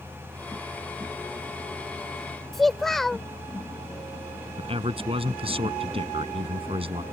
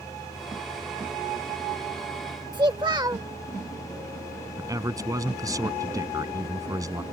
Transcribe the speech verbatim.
Everett wasn't the sort to dicker even for his life.